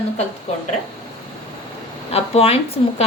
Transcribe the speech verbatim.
ಕಲ್ತ್ಕೊಂಡ್ರೆ ಆ ಪಾಯಿಂಟ್ಸ್ ಮುಖಾಂತರ